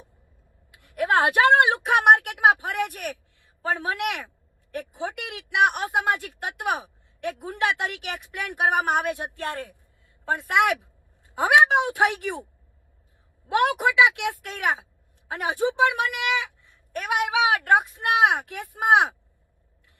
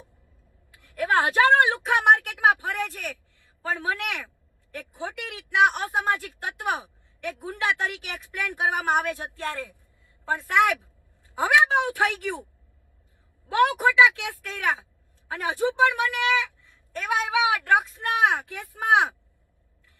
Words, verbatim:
એવા હજારો લુખ્ખા માર્કેટમાં ફરે છે, પણ મને એક ખોટી રીતના અસામાજિક તત્વ એક ગુંડા તરીકે એક્સપ્લેન કરવામાં આવે છે અત્યારે. પણ સાહેબ, હવે બહુ થઈ ગયું. બહુ ખોટા કેસ કર્યા અને હજુ પણ મને એવા એવા ડ્રગ્સના કેસમાં